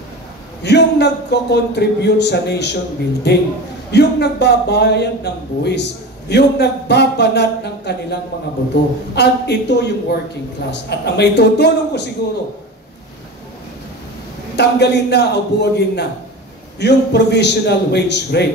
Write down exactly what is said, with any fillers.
yung nagko-contribute sa nation building, yung nagbabayad ng buwis, yung nagbabanat ng kanilang mga boto. At ito yung working class. At ang may tutulong ko siguro, tanggalin na o buwagin na yung provisional wage rate.